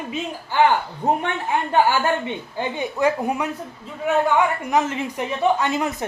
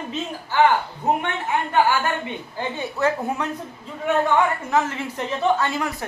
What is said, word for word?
Being a human and the other being, एक human से जुड़ा रहेगा और एक नॉन लिविंग से, ये तो एनिमल से।